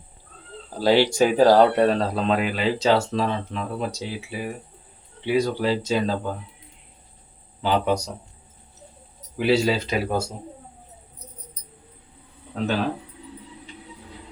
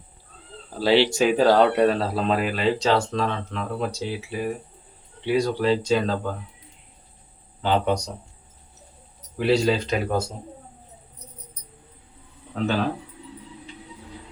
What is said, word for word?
Likes అయితే రావట్లేదండి అసలు. మరి లైక్ చేస్తున్నాను అంటున్నారు, మరి చేయట్లేదు. ప్లీజ్ ఒక లైక్ చేయండి అబ్బా, మా కోసం, విలేజ్ లైఫ్ స్టైల్ కోసం. అంతేనా?